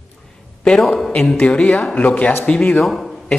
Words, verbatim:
Pero en teoría lo que has vivido